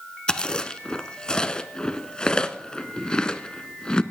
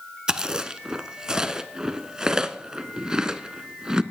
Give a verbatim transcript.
(no speech)